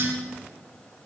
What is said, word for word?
(no speech)